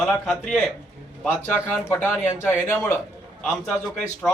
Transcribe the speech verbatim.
मला खात्री आहे बादशाह खान पठाण यांच्या येण्यामुळे आमचा जो काही स्ट्रॉंग